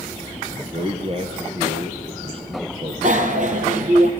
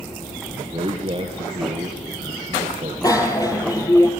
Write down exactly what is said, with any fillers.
Very glad to see you.